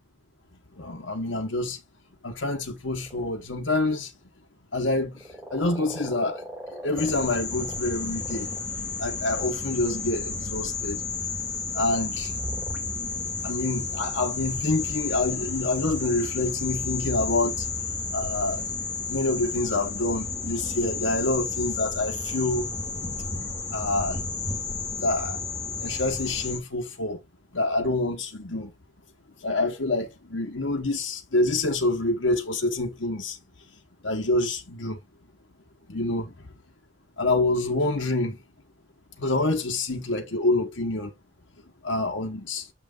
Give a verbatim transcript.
Um, I mean, I'm just I'm trying to push forward. Sometimes, as I I just notice that every time I go to bed every day, like I often just get exhausted, and I mean, I, I've been thinking, I, you know, I've just been reflecting, thinking about uh, many of the things I've done this year. There are a lot of things that I feel uh, that, and should I say, shameful for, that I don't want to do. I, I feel like, re- you know, this there's this sense of regret for certain things that you just do, you know. And I was wondering, because I wanted to seek like your own opinion uh, on